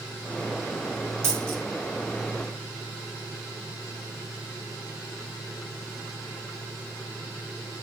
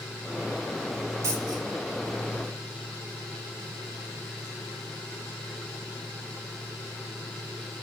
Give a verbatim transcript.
(no speech)